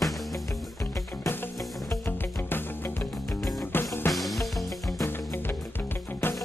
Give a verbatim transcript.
(no speech)